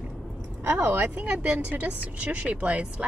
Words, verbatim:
Oh, I think I've been to this sushi place